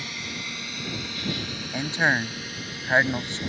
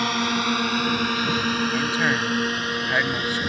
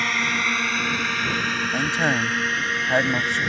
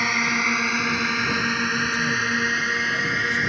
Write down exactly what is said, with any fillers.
Enter. Head motion.